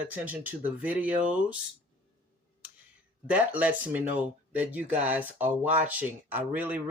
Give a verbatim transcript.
attention to the videos. That lets me know that you guys are watching. I really, really